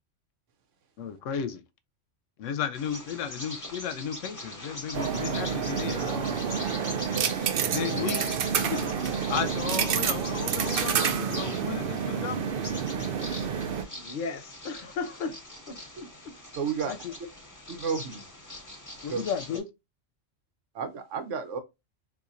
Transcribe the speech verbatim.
That was crazy. And it's like the new, they like the new, they like the new Patriots. They, they, they actually did. Next week, I said, oh, yeah, yes. So we got, you know, what you got, dude? I got, I got, uh,